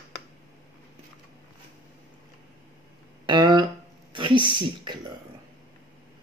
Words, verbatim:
Un tricycle.